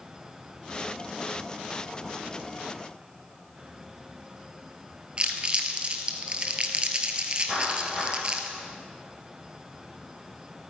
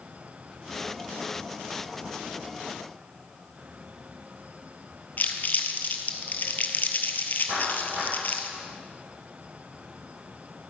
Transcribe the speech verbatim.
(no speech)